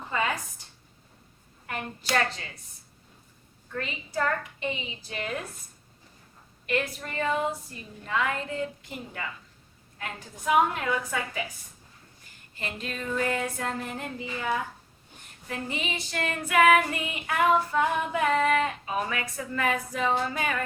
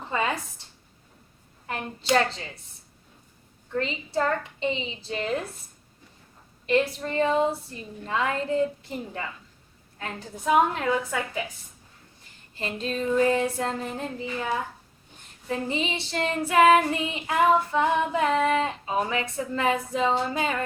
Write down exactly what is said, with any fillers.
Conquest and Judges. Greek Dark Ages, Israel's United Kingdom. And to the song, it looks like this. Hinduism in India, Phoenicians and the alphabet, all mix of Mesoamerica.